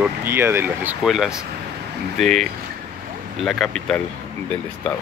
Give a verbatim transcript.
guía de las escuelas de la capital del estado.